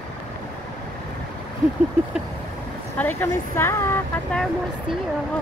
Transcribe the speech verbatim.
Haré kami sa Qatar Museum.